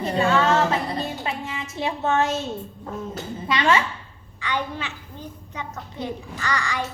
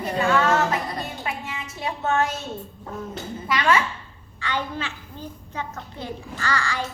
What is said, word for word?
Lo bạch miên bạch nha chìa vây. Sao á? Ai mặc biết chắc có phiền.